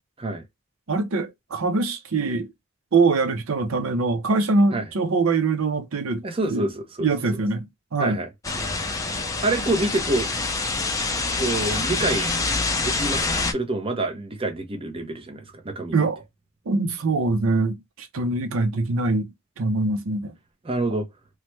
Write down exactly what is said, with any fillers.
はい。あれって株式をやる人のための会社のはい。情報がいろいろ載っているえ、そうです、そうです、そうです、そうです。やつですよね。はい。はいはい。あれこう見てこう、こう理解できます？それともまだ理解できるレベルじゃないですか、中身いや、を見て。そうですね。人に理解できないと思いますね。なるほど。